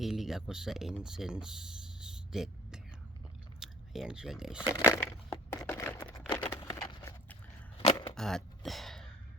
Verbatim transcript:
hilig ako sa incense stick. Ayan siya guys. At